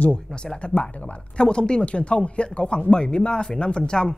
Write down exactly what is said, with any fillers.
rồi nó sẽ lại thất bại thôi các bạn ạ. Theo Bộ Thông tin và Truyền thông, hiện có khoảng bảy mươi ba phẩy năm phần trăm